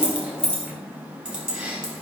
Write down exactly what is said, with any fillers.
(no speech)